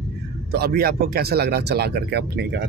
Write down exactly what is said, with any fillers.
तो अभी आपको कैसा लग रहा है चला करके अपनी कार?